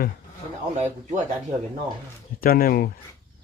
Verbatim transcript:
ông này của chúa chả thiệt cái nọ cho nên